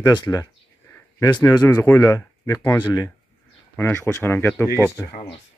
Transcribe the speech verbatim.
Bilasizlar. Mesni o'zimizni qo'ylar, dehqonchilik. Mana shu qo'chqor ham katta bo'lib qolibdi. Hammasi.